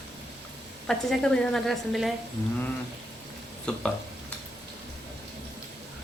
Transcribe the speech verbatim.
പച്ചച്ചക്ക തിന്നാൻ നല്ല രസമുണ്ടല്ലേ? സൂപ്പർ.